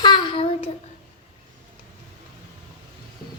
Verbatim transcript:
ಹೌದು.